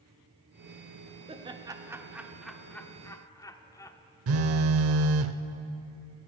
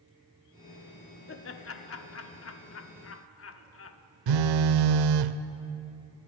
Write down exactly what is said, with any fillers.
(no speech)